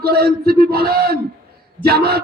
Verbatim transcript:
করে এনসিপি বলেন জামাত